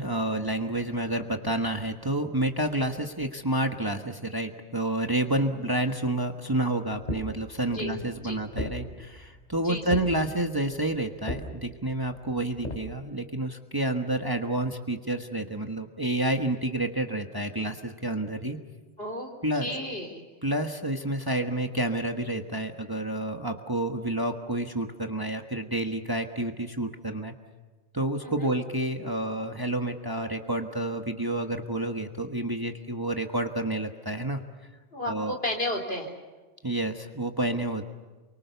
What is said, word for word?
Language में अगर बताना है तो मेटा ग्लासेस एक स्मार्ट ग्लासेस है, राइट? रेबन ब्रांड सुना सुना होगा आपने, मतलब सन जी, ग्लासेस जी, बनाता है, राइट? तो वो जी, सन ग्लासेस जैसा ही रहता है, दिखने में आपको वही दिखेगा, लेकिन उसके अंदर एडवांस फीचर्स रहते हैं, मतलब एआई इंटीग्रेटेड रहता है ग्लासेस के अंदर ही। ओके। प्लस प्लस इसमें साइड में कैमरा भी रहता है, अगर अ, आपको व्लॉग कोई शूट करना है या फिर डेली का एक्टिविटी शूट करना है, तो उसको हुँ, बोल के अ, hello Meta record the video अगर बोलोगे तो इमीडिएटली वो रिकॉर्ड करने लगता है ना। वो आपको अ, पहने होते हैं। यस, वो पहने होते